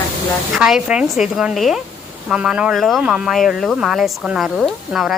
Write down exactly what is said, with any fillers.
hi friends, ఇదిగోండి మా మనవాళ్ళు మా అమ్మాయి వాళ్ళు మాలేసుకున్నారు నవరాత్రి